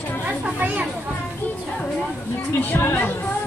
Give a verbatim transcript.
Il tricheur.